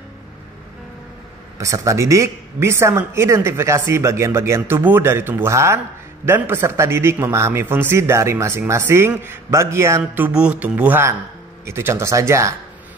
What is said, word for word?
Peserta didik bisa mengidentifikasi bagian-bagian tubuh dari tumbuhan dan peserta didik memahami fungsi dari masing-masing bagian tubuh tumbuhan. Itu contoh saja.